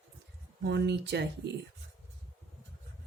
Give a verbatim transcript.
होनी चाहिए।